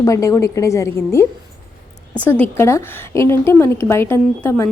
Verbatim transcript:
Birthday కూడా ఇక్కడే జరిగింది. సో ఇక్కడ ఏంటంటే మనకి బయట అంతా